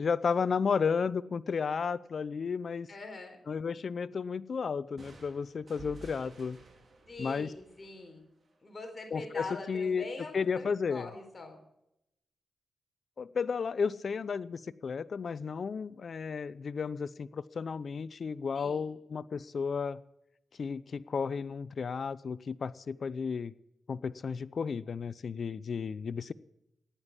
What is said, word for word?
Já estava namorando com triatlo ali, mas Aham. é um investimento muito alto, né, pra você fazer um triatlo. Mas Sim, sim. Você confesso pedala que também eu ou queria você fazer. corre só? Pô, pedalar eu sei andar de bicicleta, mas não, eh, digamos assim, profissionalmente Sim. igual uma pessoa que que corre num triatlo, que participa de competições de corrida, né, assim, de de de bici